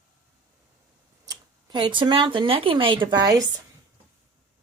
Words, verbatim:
Okay, to mount the Necki May device,